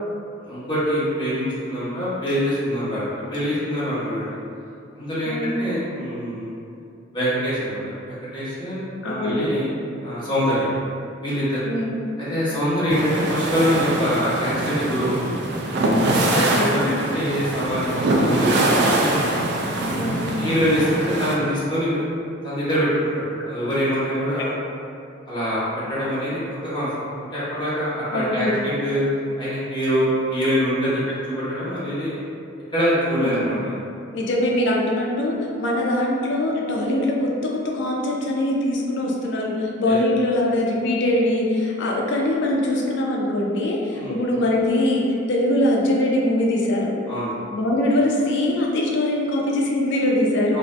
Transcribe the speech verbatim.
ఇంకోటి 'ప్రేమించుకుందాంరా పెళ్లి చేసుకుందాంరా' అంటే 'పెళ్లి చేసుకుందాంరా' చూడండి. అందులో ఏంటంటే అవునా? హ్మ్, వెంకటేష్ అన్నమాట. వెంకటేష్ ఆహ్, మళ్ళీ అవును. ఆహ్, సౌందర్య వీళ్ళిద్దరు. హ్మ్. అయితే సౌందర్య ఏంటంటే 'పుష్పలోని' ఒక యాక్సిడెంట్‌కి గురవుతుంది. యాక్సిడెంట్‌లో హ్మ్. ఏంటంటే ఆహ్, వాళ్ళ హస్బెండ్ చనిపోతారు. హ్మ్. హీరోయిన్ ఏంటంటే తనని తీసుకొని తన దగ్గర పెట్టుకుంటాడు. ఎవరేమన్నా గూడా అలా పెట్టడం అనేది కొత్త కాన్సెప్ట్. అంటే అప్పటిదాకా అట్లాంటి ఓకే. యాక్సిడెంట్ అయిన హీరో, హీరోయిన్ ఉంటది అని చూపెట్టడం అనేది ఎక్కడ హ్మ్. చూడలేదన్నమాట నేను. నిజమే మీరంటున్నట్టు మన దాంట్లో టాలీవుడ్‌లో కొత్త కొత్త కాన్సెప్ట్స్ అనేవి తీసుకొని వస్తున్నారు. యెస్. బాలీవుడ్‌లో లాగా రిపీటెడ్‌వి ఆహ్, కానీ మనం చూసుకున్నామనుకోండి, హ్మ్. ఇప్పుడు మనకి తెలుగులో 'అర్జున్ రెడ్డి' మూవీ తీశారు. అవును. బాలీవుడ్ వాళ్ళు సేమ్ అదే స్టోరీని కాపీ చేసి హిందీలో తీశారు.